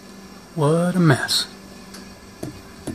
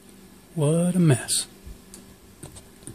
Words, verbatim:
What a mess.